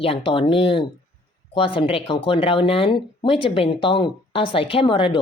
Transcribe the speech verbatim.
อย่างต่อเนื่องความสำเร็จของคนเรานั้นไม่จำเป็นต้องอาศัยแค่มรดก